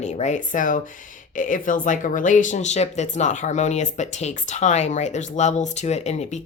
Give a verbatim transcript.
right? So it feels like a relationship that's not harmonious, but takes time, right? There's levels to it, and it